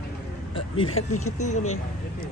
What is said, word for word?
มีแพทมีคิตตี้ก็มี